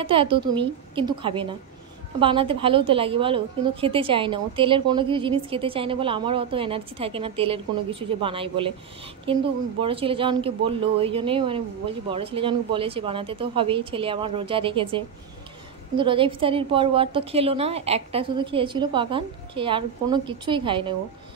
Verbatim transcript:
এত এত তুমি কিন্তু খাবে না, বানাতে ভালোও তো লাগে বলো, কিন্তু খেতে চায় না ও, তেলের কোনো কিছু জিনিস খেতে চায় না বলে আমারও অত এনার্জি থাকে না তেলের কোনো কিছু যে বানাই বলে। কিন্তু বড় ছেলে যখনকে বললো ওই জন্যই মানে বলছি, বড়ো ছেলে যখন বলেছে বানাতে তো হবেই, ছেলে আমার রোজা রেখেছে। কিন্তু রোজা ইফতারির পর ও আর তো খেলো না, একটা শুধু খেয়েছিল পাকান, খেয়ে আর কোনো কিছুই খায় না ও।